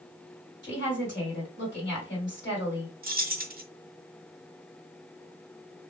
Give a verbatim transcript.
She hesitated, looking at him steadily.